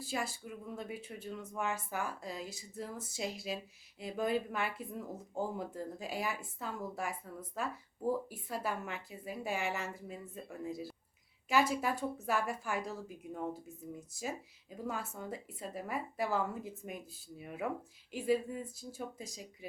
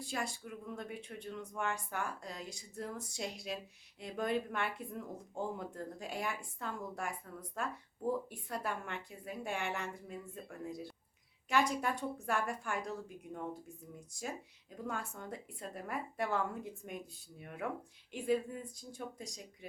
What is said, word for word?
üç yaş grubunda bir çocuğunuz varsa yaşadığınız şehrin böyle bir merkezinin olup olmadığını ve eğer İstanbul'daysanız da bu İSADEM merkezlerini değerlendirmenizi öneririm. Gerçekten çok güzel ve faydalı bir gün oldu bizim için. Bundan sonra da İSADEM'e devamlı gitmeyi düşünüyorum. İzlediğiniz için çok teşekkür ederim.